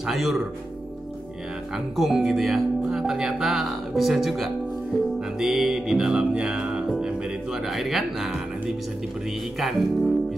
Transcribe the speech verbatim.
sayur ya, kangkung gitu ya. Wah, ternyata bisa juga. Nanti di dalamnya ember itu ada air kan, nah nanti bisa diberi ikan.